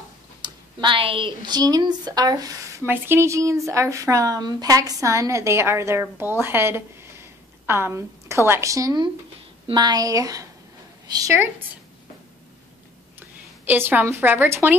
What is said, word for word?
My jeans are, my skinny jeans are from PacSun. They are their Bullhead um, collection. My shirt is from Forever twenty-one.